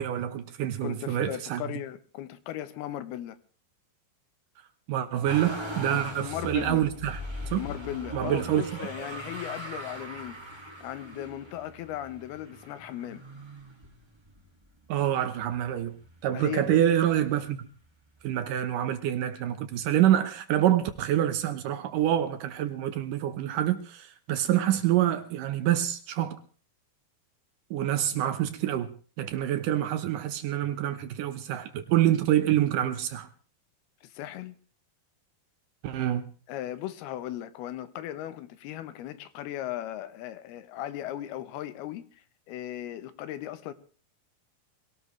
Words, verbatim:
ولا كنت فين في كنت في, في في في سان قرية كنت في قرية اسمها مربلة. مارفيلا؟ ده في مربلة. الاول الساحل صح؟ مربلة مارفيلا اه في اول بص، الساحل. يعني هي قبل العالمين، عند منطقة كده، عند بلد اسمها الحمام. اه عارف الحمام، ايوه. طب فهي كانت ايه دي. إيه رايك بقى في في المكان، وعملت ايه هناك لما كنت في الساحل؟ لان انا انا برضو تتخيله للساحل بصراحه، اه اه مكان حلو وميته نظيفه وكل حاجه، بس انا حاسس اللي هو يعني بس شاطئ وناس معاها فلوس كتير قوي، لكن غير كده ما حاسس ما حاسس ان انا ممكن اعمل حاجات كتير قوي في الساحل. قول لي انت طيب، ايه اللي ممكن اعمله في الساحل؟ في الساحل. امم آه بص، هقول لك، هو انا القريه اللي انا كنت فيها ما كانتش قريه آه آه عاليه قوي او هاي قوي. آه القريه دي اصلا